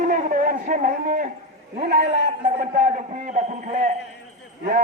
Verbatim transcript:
Ini kita yang siapa ini? Ini nailah nak bentar jumpi batun kle. Ya.